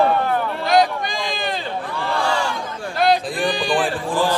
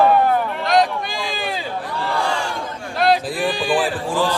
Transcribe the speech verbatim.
Saya pegawai pengurus